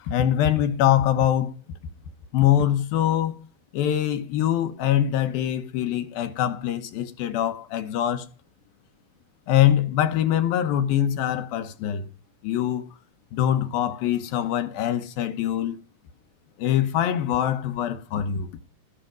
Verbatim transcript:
And when we talk about more so, a you end the day feeling accomplished instead of exhausted. And but remember, routines are personal. You don't copy someone else's schedule. Eh, find what work for you.